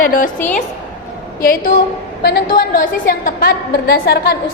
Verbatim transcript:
Dosis, yaitu penentuan dosis yang tepat berdasarkan